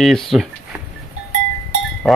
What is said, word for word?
Isso.